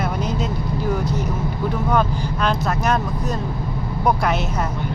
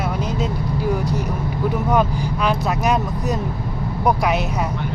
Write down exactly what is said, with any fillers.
วันนี้เล่นอยู่ที่อุทุมพรห่างจากงานเมื่อคืนบ่ไกลค่ะ